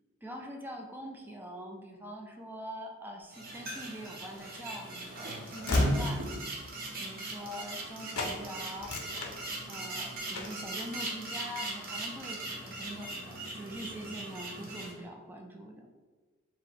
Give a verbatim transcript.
主要是教育公平，比方说呃跟性别有关的教育、性别化，比如说中小学啊，呃，比如小镇做题家、孩童会等等的，就这些现象都是我们比较关注的。